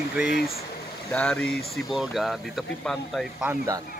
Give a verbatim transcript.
Grace dari Sibolga di tepi pantai Pandan.